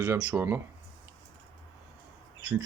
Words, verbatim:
Şu onu. Çünkü